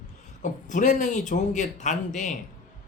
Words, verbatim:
브랜능이 좋은 게 단데